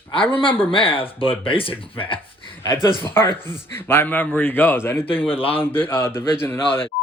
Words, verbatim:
I remember math, but basic math. That's as far as my memory goes. Anything with long di uh, division and all that